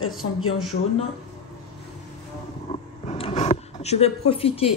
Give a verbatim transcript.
Elles sont bien jaunes. Je vais profiter